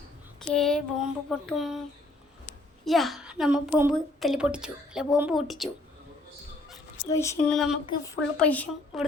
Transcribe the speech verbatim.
Okay, bomb പൊട്ടും. യാ, നമ്മൾ bomb തല്ലി പൊട്ടിച്ചു, അല്ല ബോംബ് പൊട്ടിച്ചു. ഇന്ന് നമുക്ക് ഫുൾ പൈസ